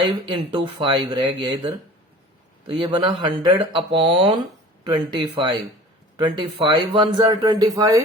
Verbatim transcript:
Five into five रह गया इधर, तो ये बना hundred upon twenty five. Twenty five one jar twenty five,